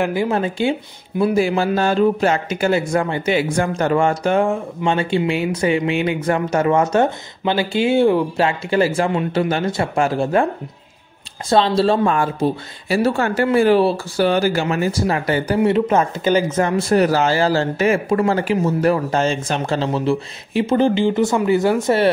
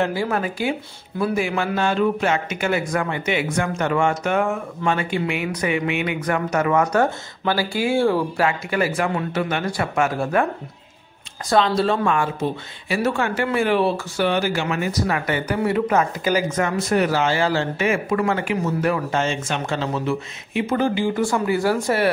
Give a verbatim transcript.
అండి మనకి ముందు ఏమన్నారు, ప్రాక్టికల్ ఎగ్జామ్ అయితే ఎగ్జామ్ తర్వాత మనకి మెయిన్స్ మెయిన్ ఎగ్జామ్ తర్వాత మనకి ప్రాక్టికల్ ఎగ్జామ్ ఉంటుందని చెప్పారు కదా. సో అందులో మార్పు ఎందుకంటే మీరు ఒకసారి గమనించినట్టయితే మీరు ప్రాక్టికల్ ఎగ్జామ్స్ రాయాలంటే ఎప్పుడు మనకి ముందే ఉంటాయి ఎగ్జామ్ కన్నా ముందు. ఇప్పుడు డ్యూ టు సమ్ రీజన్స్